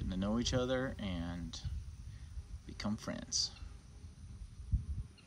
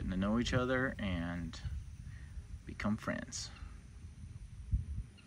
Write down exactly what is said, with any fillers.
getting to know each other and become friends.